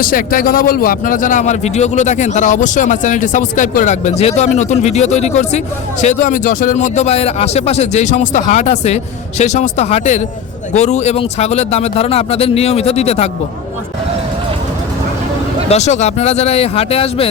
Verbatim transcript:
একটাই কথা বলবো, আপনারা যারা আমার ভিডিওগুলো দেখেন তারা অবশ্যই আমার চ্যানেলটি সাবস্ক্রাইব করে রাখবেন। যেহেতু আমি নতুন ভিডিও তৈরি করছি, সেহেতু আমি যশোরের মধ্যে বা এর আশেপাশে যেই সমস্ত হাট আছে সেই সমস্ত হাটের গরু এবং ছাগলের দামের ধারণা আপনাদের নিয়মিত দিতে থাকবো। দর্শক, আপনারা যারা এই হাটে আসবেন